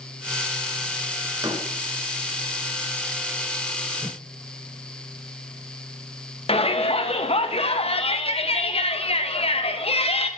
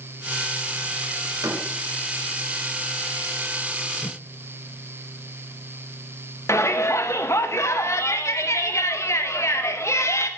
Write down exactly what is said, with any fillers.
(no speech)